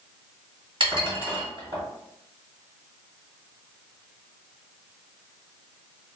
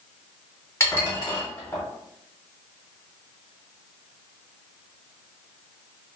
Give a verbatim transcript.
(no speech)